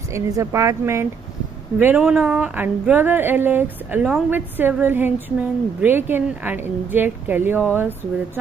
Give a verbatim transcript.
in his apartment. Verona and brother Alex, along with several henchmen, break in and inject chaos with a